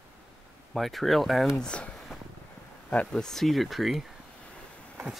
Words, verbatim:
My trail ends at the cedar tree. It's